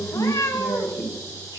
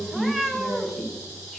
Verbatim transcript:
Sweet melody